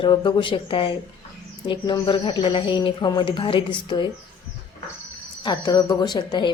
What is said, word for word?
तर बघू शकताय एक नंबर घातलेला आहे युनिफॉर्म मध्ये, भारी दिसतोय. आता बघू शकता हे